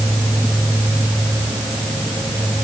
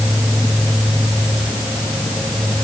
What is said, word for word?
(no speech)